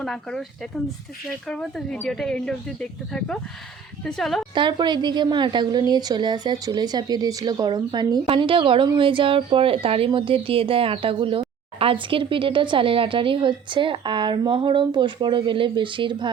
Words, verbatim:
না করবো সেটাই তোমাদের সাথে শেয়ার করবো। তো ভিডিওটা এন্ড অবধি দেখতে থাকো। তো চলো, তারপর এদিকে মা আটাগুলো নিয়ে চলে আসে আর চুলোয় চাপিয়ে দিয়েছিল গরম পানি। পানিটা গরম হয়ে যাওয়ার পর তারই মধ্যে দিয়ে দেয় আটাগুলো। আজকের পিঠেটা চালের আটারই হচ্ছে, আর মহরম পৌষ পরব এলে বেশিরভাগ